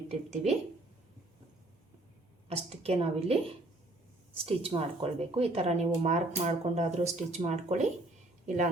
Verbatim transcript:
ಇಟ್ಟಿರ್ತೀವಿ ಅಷ್ಟಕ್ಕೆ ನಾವಿಲ್ಲಿ ಸ್ಟಿಚ್ ಮಾಡ್ಕೊಳ್ಬೇಕು. ಈ ಥರ ನೀವು ಮಾರ್ಕ್ ಮಾಡ್ಕೊಂಡಾದರೂ ಸ್ಟಿಚ್ ಮಾಡ್ಕೊಳ್ಳಿ, ಇಲ್ಲ